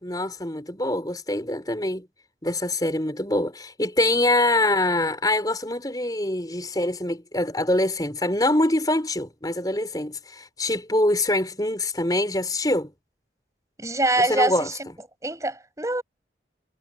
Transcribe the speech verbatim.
Nossa, muito boa. Gostei da- também dessa série, muito boa. E tem a. Ah, eu gosto muito de, de séries também, a- adolescentes, sabe? Não muito infantil, mas adolescentes. Tipo Stranger Things também, já assistiu? Já, Você já não assisti. gosta? Então,